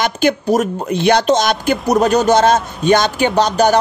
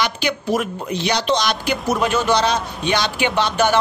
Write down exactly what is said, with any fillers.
आपके पूर्व या तो आपके पूर्वजों द्वारा या आपके बाप दादा